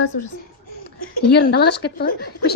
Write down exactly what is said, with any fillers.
ужас. Ерін далаға шығып кетті ғой.